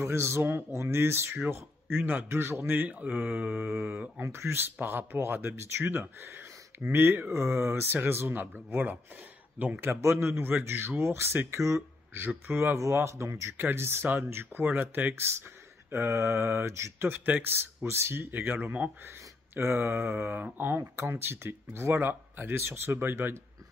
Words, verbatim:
livraison, on est sur une à deux journées euh, en plus par rapport à d'habitude, mais euh, c'est raisonnable. Voilà. Donc la bonne nouvelle du jour, c'est que je peux avoir donc du Calissan, du Qualatex, euh, du Tuftex aussi également euh, en quantité. Voilà. Allez, sur ce, bye bye.